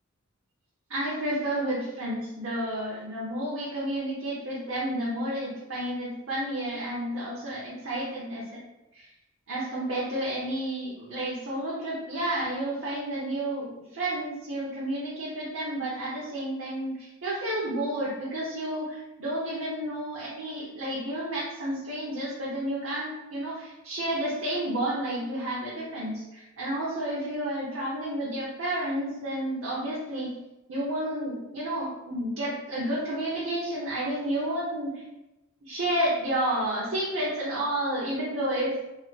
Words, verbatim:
I prefer with friends. The the more we communicate with them, the more it find it funnier and also excited as it as compared to any like solo trip. Yeah, you'll find the new friends, you'll communicate with them, but at the same time you'll feel bored because you don't even know any, like you'll met some strangers, but then you can't, you know, share the same bond like you had with your friends. And also if you are traveling with your parents, then obviously you won't, you know, get a good communication. I mean, you won't share your secrets and all, even though if